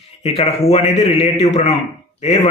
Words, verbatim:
ఇక్కడ హూ అనేది relative pronoun. They